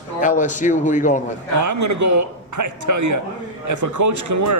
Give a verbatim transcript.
L S U, who are you going with? Well, I'm going to go, I tell you, if a coach can wear